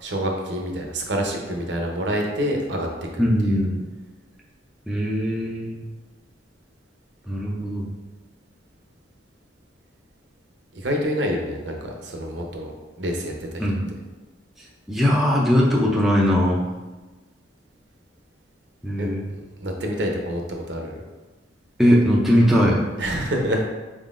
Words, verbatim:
奨学金みたいなスカラシップみたいなのもらえて上がっていくっていう。へえー、なるほど。意外といないよね、なんかその元レースやってた人って、うん、いやー出会ったことないな。うん、乗ってみたいとか思ったことある？え、乗ってみたい